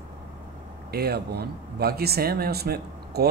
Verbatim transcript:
ए upon, बाकी same है, उसमें